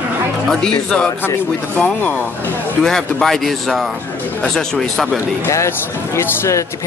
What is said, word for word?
Are these uh, coming with the phone, or do we have to buy these uh, accessories separately? Yes, it's uh, depends.